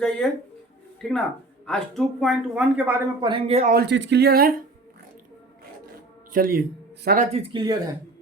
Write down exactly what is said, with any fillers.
जाइए, ठीक ना। आज टू पॉइंट वन के बारे में पढ़ेंगे। ऑल चीज़ क्लियर है? चलिए, सारा चीज़ क्लियर है।